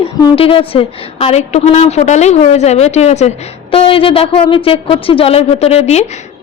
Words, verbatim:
ঠিক আছে, আর একটুখানি ফোটালেই হয়ে যাবে। ঠিক আছে, তো এই যে দেখো আমি চেক করছি জলের ভেতরে দিয়ে,